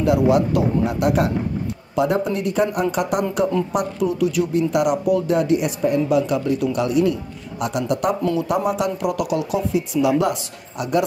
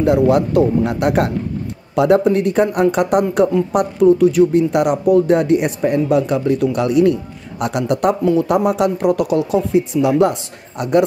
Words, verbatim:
Darwanto mengatakan, pada pendidikan Angkatan ke empat puluh tujuh Bintara Polda di S P N Bangka Belitung kali ini akan tetap mengutamakan protokol COVID sembilan belas agar